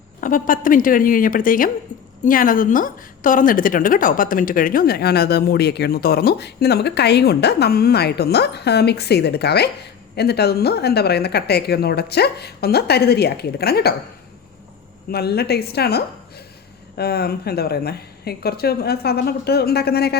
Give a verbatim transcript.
അപ്പോൾ പത്ത് മിനിറ്റ് കഴിഞ്ഞ് കഴിഞ്ഞപ്പോഴത്തേക്കും ഞാനതൊന്ന് തുറന്നെടുത്തിട്ടുണ്ട് കേട്ടോ. പത്ത് മിനിറ്റ് കഴിഞ്ഞു, ഞാനത് മൂടിയൊക്കെ ഒന്ന് തുറന്നു. ഇനി നമുക്ക് കൈ കൊണ്ട് നന്നായിട്ടൊന്ന് മിക്സ് ചെയ്തെടുക്കാവേ. എന്നിട്ടതൊന്ന് എന്താ പറയുന്ന കട്ടയൊക്കെ ഒന്ന് ഉടച്ച് ഒന്ന് തരിതരിയാക്കി എടുക്കണം കേട്ടോ. നല്ല ടേസ്റ്റാണ്. എന്താ പറയുന്നത്, കുറച്ച് സാധാരണ പുട്ട് ഉണ്ടാക്കുന്നതിനേക്കാൾ